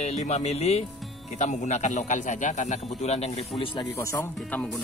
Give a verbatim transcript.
lima mili kita menggunakan lokal saja karena kebetulan yang Refuelis lagi kosong, kita menggunakan